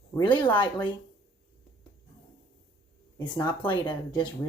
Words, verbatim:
really lightly. It's not Play-Doh, just really